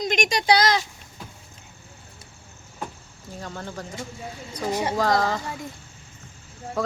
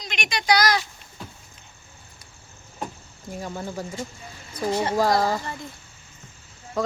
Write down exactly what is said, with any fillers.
ಬಿಡಿತಾ ಈಗ ಅಮ್ಮನೂ ಬಂದರು. ಸೊ ಹೋಗುವ